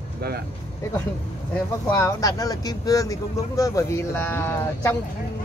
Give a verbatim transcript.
Vâng ạ. Thế còn bác Hòa đặt nó là kim cương thì cũng đúng thôi, bởi vì là trong